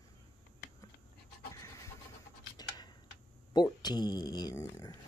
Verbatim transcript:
fourteen.